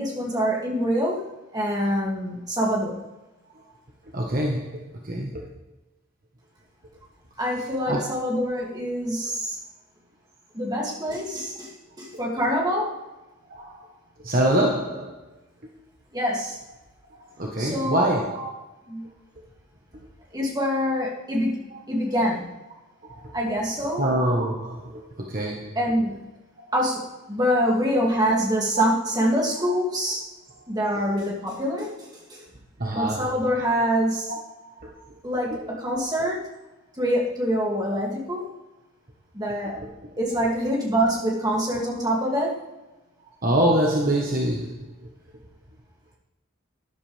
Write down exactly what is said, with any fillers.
These ones are Imriel and Salvador. Okay, okay. I feel like Ah, Salvador is the best place for carnival. Salvador? Yes. Okay. Why? So is where it, be- it began. I guess so. Oh, okay. And also, but Rio has the Sam- samba schools that are really popular. But Uh-huh. Salvador has like a concert, Trio, Trio Elétrico, that is like a huge bus with concerts on top of it. Oh, that's amazing.